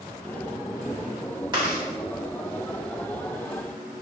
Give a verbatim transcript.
(no speech)